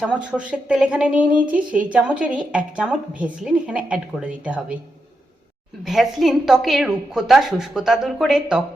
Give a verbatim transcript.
চামচ সর্ষের তেল এখানে নিয়ে নিয়েছি, সেই চামচেরই এক চামচ ভ্যাসলিন এখানে অ্যাড করে দিতে হবে। ভ্যাসলিন ত্বকের রুক্ষতা শুষ্কতা দূর করে ত্বক